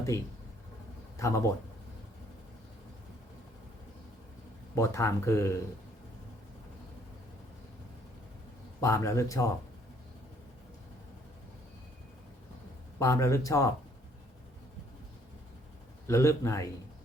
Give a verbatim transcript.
ติธรรมบทบทธรรมคือความระลึกชอบความระลึกชอบระลึกใน